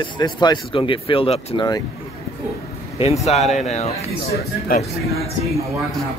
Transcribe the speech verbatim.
This, this place is going to get filled up tonight. Cool. Inside and out. In September twenty nineteen, my wife and I